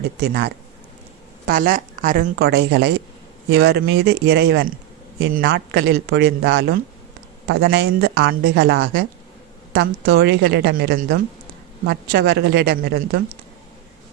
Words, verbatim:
படுத்தினார். பல அருங்கொடைகளை இவர் மீது இறைவன் இந்நாட்களில் பொழிந்தாலும் பதினைந்து ஆண்டுகளாக தம் தோழிகளிடமிருந்தும் மற்றவர்களிடமிருந்தும்